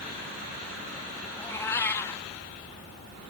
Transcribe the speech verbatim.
(no speech)